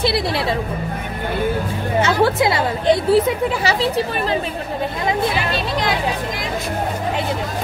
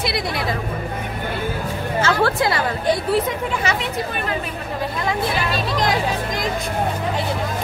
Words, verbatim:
ছেড়ে দিন এটার উপর আর হচ্ছে না ম্যাম এই দুই সাইড থেকে হাফ ইঞ্চি পরিমাণ বের করতে হবে হেলান দিয়ে